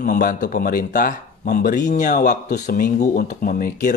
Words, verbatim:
membantu pemerintah, memberinya waktu seminggu untuk memikir